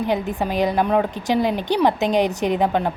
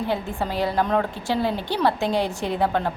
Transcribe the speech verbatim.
healthy சமையல் நம்மளோட கிச்சனில் இன்றைக்கி மத்தங்க எரிச்சேரி தான் பண்ண